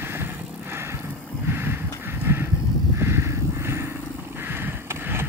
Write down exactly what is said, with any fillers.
(no speech)